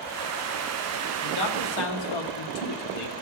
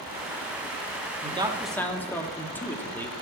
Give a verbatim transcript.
The doctor sounds felt intuitively